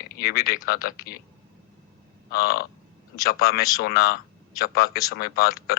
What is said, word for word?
ये भी देखा था कि अ, जपा में सोना, जपा के समय बात कर